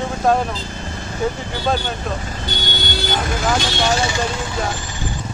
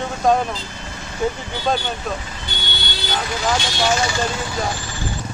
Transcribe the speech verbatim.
తిరుగుతాను ప్రతి డిపార్ట్మెంట్లో నాకు రాక బాగా జరిగిందా